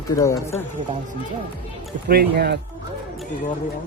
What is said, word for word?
तिर गर्छ डान्स हुन्छ थुप्रै यहाँ गर्दै